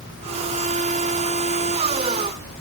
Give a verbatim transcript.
(no speech)